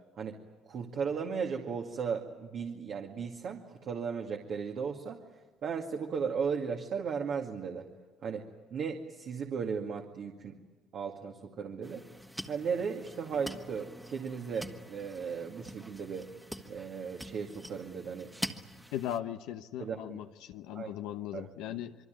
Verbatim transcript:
Hani kurtarılamayacak olsa bil, yani bilsem kurtarılamayacak derecede olsa ben size bu kadar ağır ilaçlar vermezdim dedi. Hani ne sizi böyle bir maddi yükün altına sokarım dedi. Yani ne de işte Haydut'u kedinize e, bu şekilde bir e, şeye sokarım dedi. Hani tedavi içerisine tedavi. almak için anladım anladım. Evet. Yani